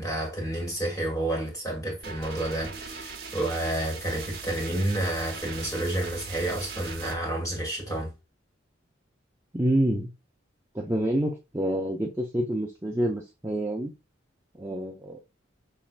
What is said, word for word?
آه، تنين صحي وهو اللي تسبب في الموضوع ده. وكانت التنانين آه، في الميثولوجيا المسيحية أصلا آه، رمز للشيطان. امم طب بما إنك آه، جبت سيرة الميثولوجيا المسيحية يعني، آه،